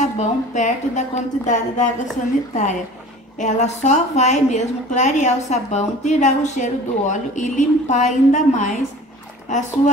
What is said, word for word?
sabão perto da quantidade da água sanitária. Ela só vai mesmo clarear o sabão, tirar o cheiro do óleo e limpar ainda mais a sua